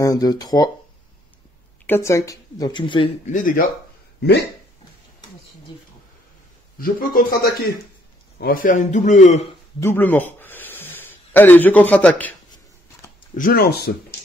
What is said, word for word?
un, deux, trois, quatre, cinq. Donc tu me fais les dégâts. Mais je peux contre-attaquer. On va faire une double, double mort. Allez, je contre-attaque. Je lance.